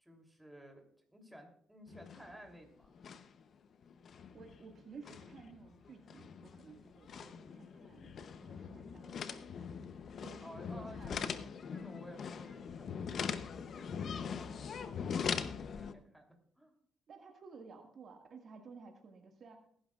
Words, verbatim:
就是你喜欢你喜欢探案类的吗？我我平时看那种剧集，我可能哦哦，这种我也没有看。但它出的了不啊，而且还中间还出了一个，虽然